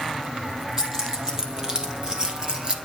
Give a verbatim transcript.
(no speech)